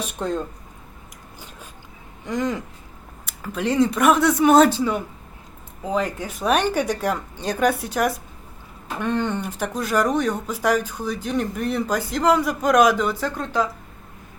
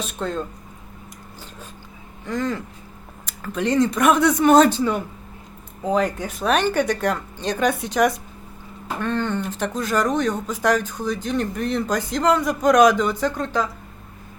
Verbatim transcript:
ложкою. Ммм, блін, і правда смачно. Ой, кисленьке таке. Якраз зараз ммм, в таку жару його поставить в холодильник. Блін, спасибо вам за пораду, оце круто.